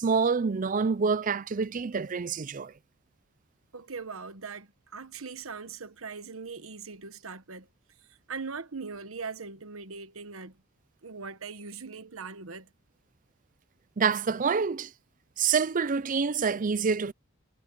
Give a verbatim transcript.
small non work activity that brings you joy. Okay, wow, that actually sounds surprisingly easy to start with, and not nearly as intimidating as what I usually plan with. That's the point. Simple routines are easier to